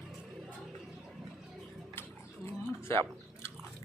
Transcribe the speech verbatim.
แซ่บ